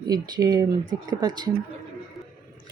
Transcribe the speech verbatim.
এই যে দেখতে পাচ্ছেন